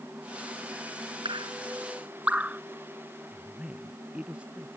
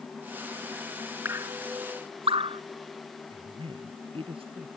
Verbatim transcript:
Beautiful.